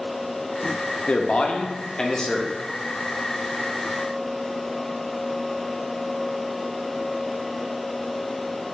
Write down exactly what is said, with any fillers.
their body and this earth.